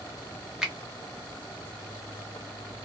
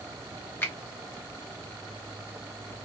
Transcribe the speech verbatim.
(no speech)